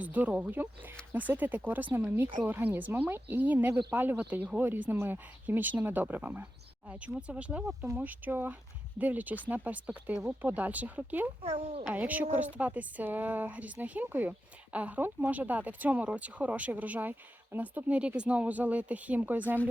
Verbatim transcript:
здоровою, наситити корисними мікроорганізмами і не випалювати його різними хімічними добривами. Чому це важливо? Тому що, дивлячись на перспективу подальших років, якщо користуватися різнохімкою, ґрунт може дати в цьому році хороший врожай, наступний рік знову залити хімкою землю